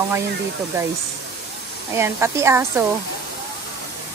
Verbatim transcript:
Ngayon dito guys. Ayan, pati aso.